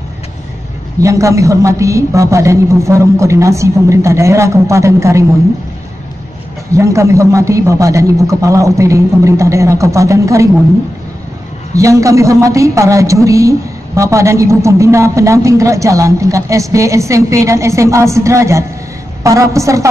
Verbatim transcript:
Yang kami hormati Bapak dan Ibu Forum Koordinasi Pemerintah Daerah Kabupaten Karimun, yang kami hormati Bapak dan Ibu Kepala O P D Pemerintah Daerah Kabupaten Karimun, yang kami hormati para juri, Bapak dan Ibu Pembina Pendamping Gerak Jalan tingkat S D, S M P, dan S M A sederajat, para peserta